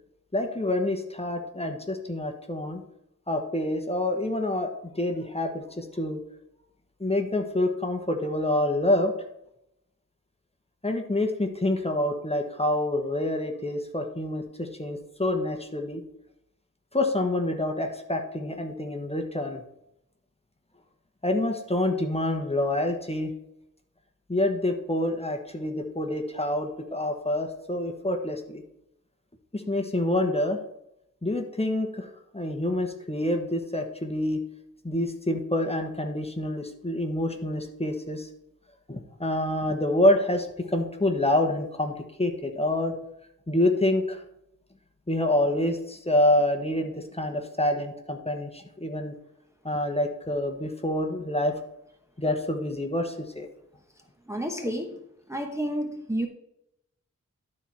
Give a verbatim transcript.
Like when we start adjusting our tone, our pace, or even our daily habits just to make them feel comfortable or loved. And it makes me think about like how rare it is for humans to change so naturally for someone without expecting anything in return. Animals don't demand loyalty, yet they pull actually they pull it out of us so effortlessly. Which makes me wonder, do you think uh, humans create this actually these simple and conditional sp- emotional spaces? Uh, the world has become too loud and complicated, or do you think we have always uh, needed this kind of silent companionship, even uh, like uh, before life gets so busy? What you say? Honestly, I think you